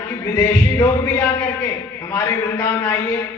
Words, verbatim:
विदेशी लोग भी आकर के हमारे वृंदावन आइए।